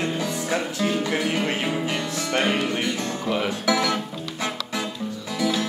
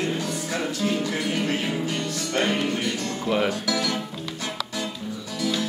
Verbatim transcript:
Картинка милой юги старинной вклад.